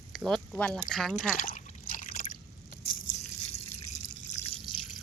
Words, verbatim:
ลดวันละครั้งค่ะ